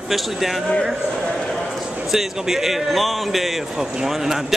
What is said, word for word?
Officially down here. Today's gonna be a long day of Pokemon, and I'm